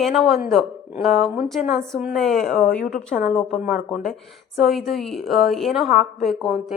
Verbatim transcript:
ಏನೋ ಒಂದು ಮುಂಚೆ ನಾನು ಸುಮ್ಮನೆ ಯೂಟ್ಯೂಬ್ ಚಾನಲ್ ಓಪನ್ ಮಾಡಿಕೊಂಡೆ. ಸೊ ಇದು ಏನೋ ಹಾಕಬೇಕು ಅಂತೇಳಿ